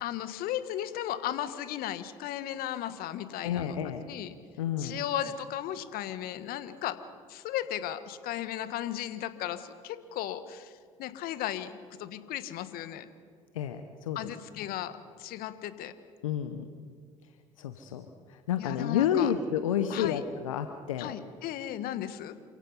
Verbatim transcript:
あの、スイーツにしても甘すぎない控えめな甘さみたええいなのだええ。し、うん。塩味とかも控えめ、なんか、全てが控えめな感じだから、そ結構、ね、海外行くとびっくりしますよね。ええ、そうで味すね。付けが違ってて。うん。そうそう。なんいや、でかね、もなんか唯一美味しいはい。やつがあってはい。ええええ、何です？